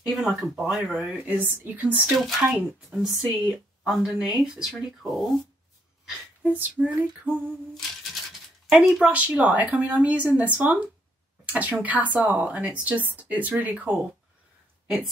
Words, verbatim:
even like a biro, is you can still paint and see underneath. It's really cool. It's really cool. Any brush you like. I mean, I'm using this one. It's from Cass Art, and it's just, it's really cool. It's